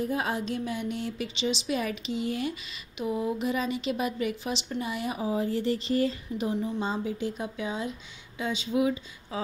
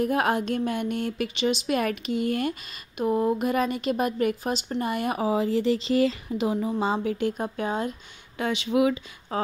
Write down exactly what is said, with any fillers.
आगे मैंने पिक्चर्स भी ऐड की हैं। तो घर आने के बाद ब्रेकफास्ट बनाया और ये देखिए दोनों माँ बेटे का प्यार, टचवुड। और